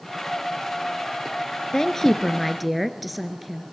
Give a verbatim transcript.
Thank Keeper, my dear, decided Kim.